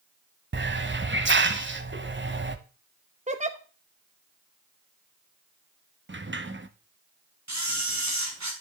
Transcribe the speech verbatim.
(no speech)